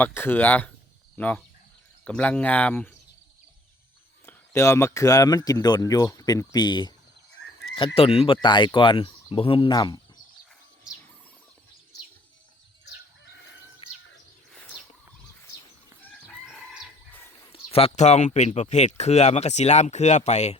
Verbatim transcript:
มะเขือเนาะกำลังงามแต่ว่ามะเขือมันกินโดนอยู่เป็นปีขั้นต้นมันบ่ตายก่อนบ่หึมน้ำฟักทองเป็นประเภทเครือมันก็สิล่ามเครือไป